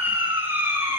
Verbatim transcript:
(no speech)